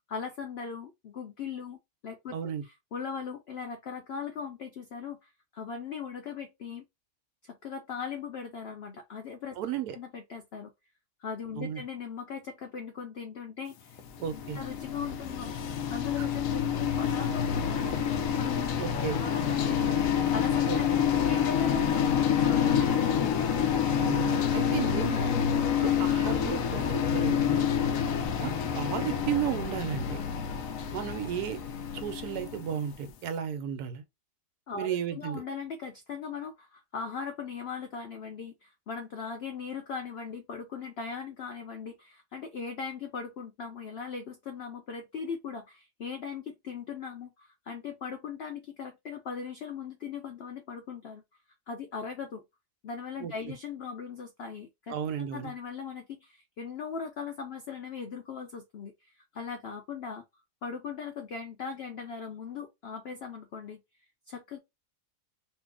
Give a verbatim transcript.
అలసందలు, గుగ్గిళ్ళు, లేకపోతే అవునండి. ఉలవలు ఇలా రకరకాలుగా ఉంటాయి చూసారు? అవన్నీ ఉడకబెట్టి చక్కగా తాలింపు పెడతారనమాట. అదే ప్రసాదం అవునండి. కింద పెట్టేస్తారు. అది అవునండి. ఉండిద్దండి నిమ్మకాయ చెక్క పిండుకొని తింటుంటే ఎంత ఓకే. రుచిగా ఉంటుందో. అందులో వేసే ప్రతి పదార్థం కూడా మనం ఓకే. అలసందలని ఏంటంటే అది ఆహారంలో కలిసిపోతుంది. అయితే అండి, ఇప్పుడు ఆహారం విషయానికి వచ్చేసరికి మనకి ఆరోగ్యంగా ఉండాలంటే, మనం ఏ సూచనలయితే బావుంటాయి? ఎలాగుండాలి? మీరు ఏ ఆరోగ్యంగా విధంగా ఉండాలంటే ఖచ్చితంగా మనం ఆహారపు నియమాలు కానివ్వండి, మనం త్రాగే నీరు కానివ్వండి, పడుకునే టయాన్ని కానివ్వండి, అంటే ఏ టైంకి పడుకుంటున్నాము, ఎలా లెగుస్తున్నాము, ప్రతీదీ కూడా ఏ టైంకి తింటున్నాము, అంటే పడుకుంటానికి కరెక్ట్‌గా పది నిమిషాల ముందు తిని కొంతమంది పడుకుంటారు. అది అరగదు. దానివల్ల ఓకే. డైజెషన్ ప్రాబ్లమ్స్ ఒస్తాయి. అవునండి. ఖచ్చితంగా అవును. దానివల్ల మనకి ఎన్నో రకాల సమస్యలనేవి ఎదుర్కోవాల్సొస్తుంది. అలా కాకుండా పడుకుంటానికి ఒక గంట, గంటన్నర ముందు ఆపేసామనుకోండి చక్కగా